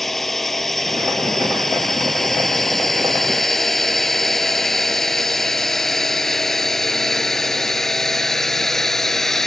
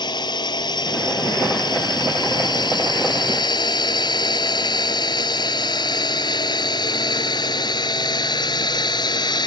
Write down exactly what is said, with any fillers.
(no speech)